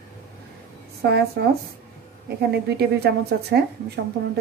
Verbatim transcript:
soya sauce এখানে দুই table চামচ আছে, আমি সম্পূর্ণটা